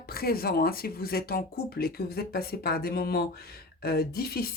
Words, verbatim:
présent, hein, si vous êtes en couple et que vous êtes passé par des moments euh, difficiles,